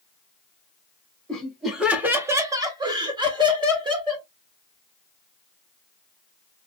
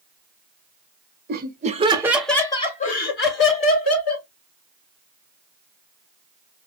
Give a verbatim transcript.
(no speech)